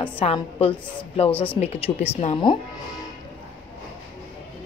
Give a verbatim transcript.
Samples blouses మీకు చూపిస్తున్నాము.